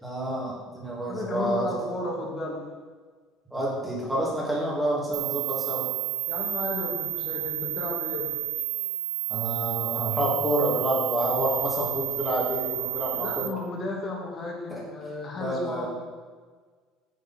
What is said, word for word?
اه الدنيا انا بايظة كمان بلعب بقى. كورة، خد بالك. ودي خلاص نكلمك بقى ونس- ونظبط سوا. يا عم عادي مفيش مشاكل، انت بتلعب ايه؟ انا بلعب كورة، بلعب هو الخماسة المفروض بتلعب ايه؟ كله بيلعب مع لا، كله. ما هو مدافع، مهاجم، آه، لا حارس لا، مرمى.